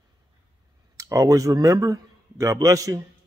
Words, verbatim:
Always remember, God bless you.